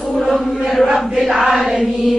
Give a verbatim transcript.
رسول من رب العالمين